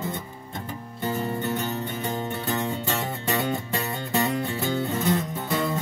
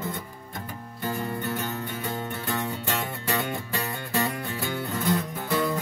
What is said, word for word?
(no speech)